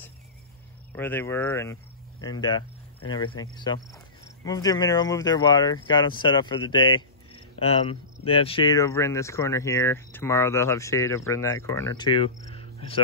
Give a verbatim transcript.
where they were and and uh, and everything. So moved their mineral, moved their water, got them set up for the day. Um, they have shade over in this corner here. Tomorrow they'll have shade over in that corner too.